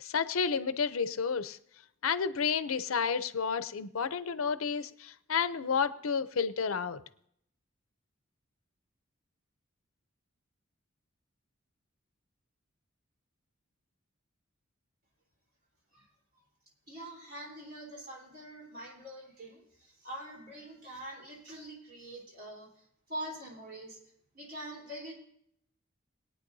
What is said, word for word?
such a limited resource, and the brain decides what's important to notice and what to filter out. Yeah, and here this another mind-blowing thing. Our brain can literally create uh, false memories. We can vivid